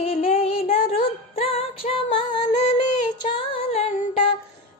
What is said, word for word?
రుద్రాక్షమాలలే చాలంట